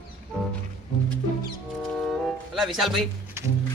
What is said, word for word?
અલા વિશાલભાઈ